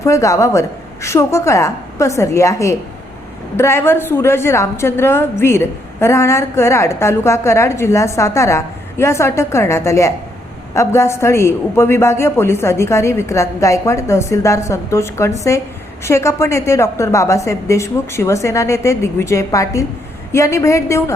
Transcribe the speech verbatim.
फळ गावावर शोककळा पसरली आहे. ड्रायव्हर सूरज रामचंद्र वीर राहणार कराड, तालुका कराड, जिल्हा सातारा यास अटक करण्यात आली आहे. अपघातस्थळी उपविभागीय पोलीस अधिकारी विक्रांत गायकवाड, तहसीलदार संतोष कणसे, शेकाप नेते डॉक्टर बाबासाहेब देशमुख, शिवसेना नेते दिग्विजय पाटील यांनी भेट देऊन